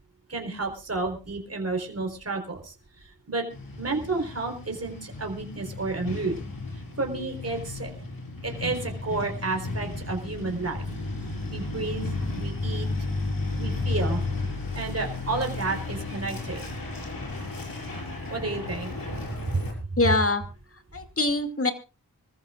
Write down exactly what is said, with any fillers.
can help solve deep emotional struggles. But mental health isn't a weakness or a mood. For me, it's it is a core aspect of human life. We breathe, we eat, we feel, and uh, all of that is connected. What do you think? Yeah, I think